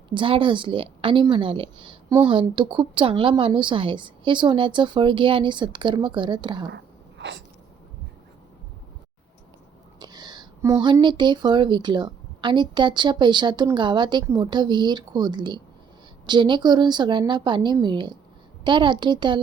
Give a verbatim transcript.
झाड हसले आणि म्हणाले, मोहन, तू खूप चांगला माणूस आहेस. हे सोन्याचं फळ घे आणि सत्कर्म करत राहा. मोहनने ते फळ विकलं आणि त्याच्या पैशातून गावात एक मोठं विहीर खोदली, जेणेकरून सगळ्यांना पाणी मिळेल. त्या रात्री त्याला